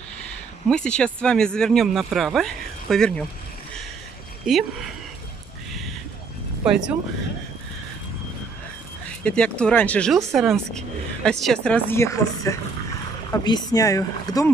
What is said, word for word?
Мы сейчас с вами завернем направо, повернем и пойдем. Это я, кто раньше жил в Саранске, а сейчас разъехался, объясняю, к дому